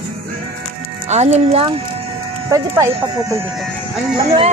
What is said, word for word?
Anim lang. Pwede pa ipaputol dito. Anim lang.